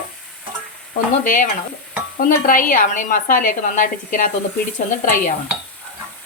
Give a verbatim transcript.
ഒന്ന് വേവണം, ഒന്ന് ഡ്രൈ ആവണം. ഈ മസാലയൊക്കെ നന്നായിട്ട് ചിക്കനകത്തൊന്ന് പിടിച്ചൊന്ന് ഡ്രൈ ആവണം.